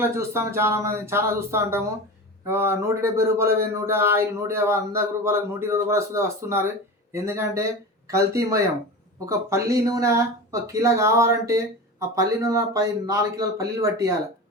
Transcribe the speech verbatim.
చూస్తాము, చాలా మంది చాలా చూస్తూ ఉంటాము. నూట డెబ్బై రూపాయలు నూట ఐదు నూట వంద రూపాయలకు నూట ఇరవై రూపాయలు వస్తున్నారు. ఎందుకంటే కల్తీమయం. ఒక పల్లి నూనె ఒక కిలో కావాలంటే ఆ పల్లి నూనె పై నాలుగు కిలోల పల్లీలు పట్టియాలి.